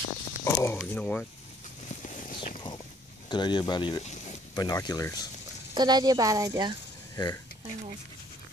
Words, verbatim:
Oh, you know what? Good idea, bad idea. Binoculars. Good idea, bad idea. Here. I know.